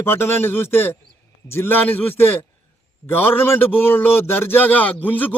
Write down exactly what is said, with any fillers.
పట్టణాన్ని చూస్తే జిల్లాని చూస్తే గవర్నమెంట్ భూములలో దర్జాగా గుంజుకు